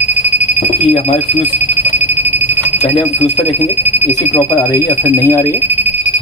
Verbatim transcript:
कि हमारे फ्यूज़, पहले हम फ्यूज़ पर देखेंगे एसी प्रॉपर आ रही है या फिर नहीं आ रही है।